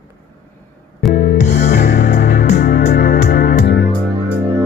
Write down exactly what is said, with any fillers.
(no speech)